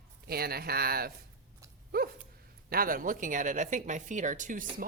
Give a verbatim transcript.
And I have, whew, now that I'm looking at it, I think my feet are too small.